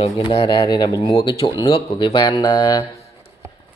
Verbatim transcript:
Đầu tiên ra đây là mình mua cái trộn nước của cái van